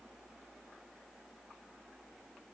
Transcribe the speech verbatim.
(no speech)